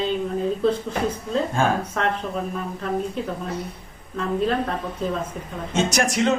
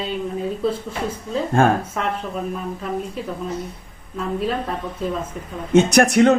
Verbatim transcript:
মানে রিকোয়েস্ট করছি স্কুলে, স্যার সবার নাম টাম লিখে তখন আমি নাম দিলাম, তারপর থেকে বাস্কেট খেলা ইচ্ছা ছিল।